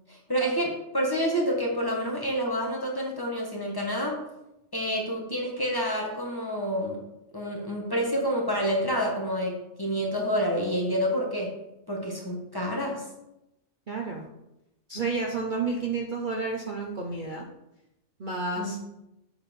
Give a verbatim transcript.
Pero es que, por eso yo siento que por lo menos en las bodas, no tanto en Estados Unidos, sino en Canadá, eh, tú tienes que dar como un, un precio como para la entrada, como de quinientos dólares. Y entiendo por qué, porque son caras. Claro. Entonces ya son dos mil quinientos dólares solo en comida, más